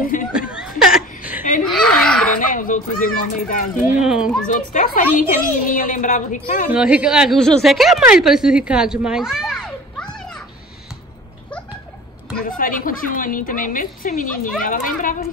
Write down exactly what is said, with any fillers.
Ele não lembra, né? Os outros irmãos da idade. Não. Os outros, até a farinha que é menininha, lembrava o Ricardo. Não, o José que é mais parecido do Ricardo demais. Mas a farinha continua um aninho também, mesmo ser menininha, ela lembrava